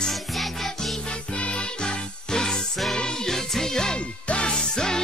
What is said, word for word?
S A N D S A